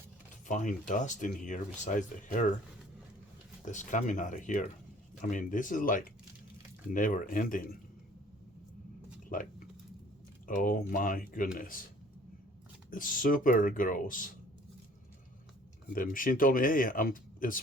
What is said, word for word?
find dust in here besides the hair that's coming out of here. I mean, this is like never ending. Like, oh my goodness. It's super gross. The machine told me, hey, I'm, it's